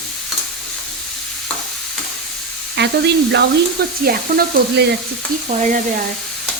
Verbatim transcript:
এতদিন ব্লগিং করছি, এখনও তোতলে যাচ্ছে, কি করা যাবে আর।